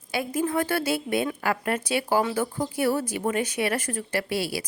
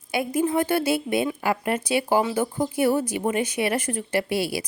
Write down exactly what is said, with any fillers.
একদিন হয়তো দেখবেন আপনার চেয়ে কম দক্ষ কেউ জীবনের সেরা সুযোগটা পেয়ে গেছে।